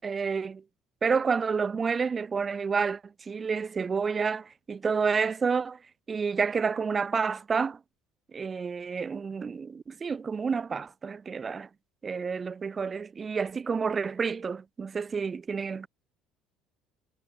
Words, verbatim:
eh, pero cuando los mueles le pones igual chile, cebolla y todo eso, y ya queda como una pasta, eh, un- sí, como una pasta queda eh, los frijoles, y así como refritos. No sé si tienen